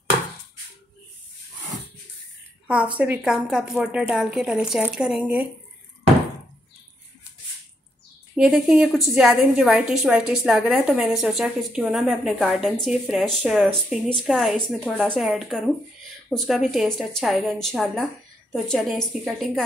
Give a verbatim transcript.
Half से भी कम cup water डाल के पहले चेक करेंगे। ये देखिए ये कुछ ज़्यादा मुझे वाइटिश वाइटिश लग रहा है, तो मैंने सोचा कि क्यों ना मैं अपने गार्डन से फ्रेश स्पिनिच का इसमें थोड़ा सा ऐड करूं, उसका भी टेस्ट अच्छा आएगा इंशाल्लाह। तो चलें इसकी कटिंग कर